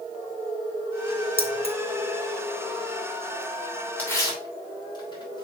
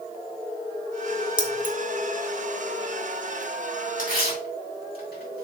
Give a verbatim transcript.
(no speech)